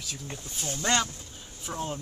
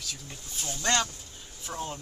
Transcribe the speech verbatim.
You can get the full map for all of